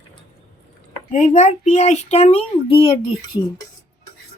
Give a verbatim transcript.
এইবার পেঁয়াজটা আমি দিয়ে দিচ্ছি।